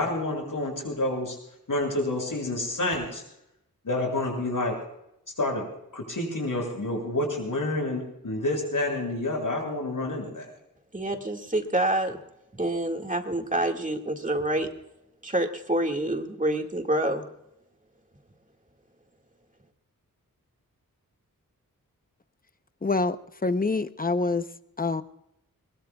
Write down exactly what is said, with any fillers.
I don't want to go into those, run into those seasoned saints that are going to be like, started critiquing your, your what you're wearing and, and this, that, and the other. I don't want to run into that. Yeah, just seek God and have Him guide you into the right church for you where you can grow. Well, for me, I was uh,